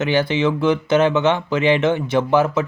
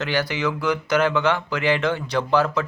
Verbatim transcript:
तर याचं योग्य उत्तर आहे बघा पर्याय ड, जब्बार पटेल.